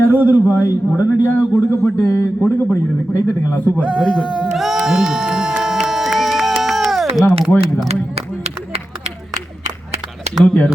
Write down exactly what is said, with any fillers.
அறுபது ரூபாய் உடனடியாக கொடுக்கப்பட்டு கொடுக்கப்படுகிறது. கைத்தட்டுங்களா? Super, very good, very good. எல்லாம் நம்ம கோயிலுக்கு தான். நூத்தி அறுபது